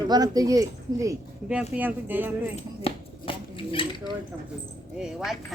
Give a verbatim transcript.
Hindi. Hindi. Hindi. Hindi. Hindi. Hindi. Hindi. Hindi.